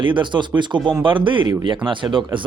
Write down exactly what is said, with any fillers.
лідерство в списку бомбардирів, як наслідок